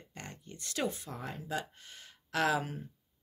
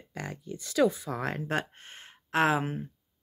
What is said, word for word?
baggy. It's still fine, but um,